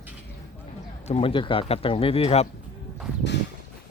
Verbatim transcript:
ชมบรรยากาศกันตั้งเวทีครับ